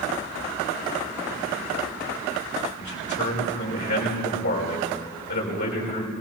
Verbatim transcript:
She turned from the hand of the parlor and of a later group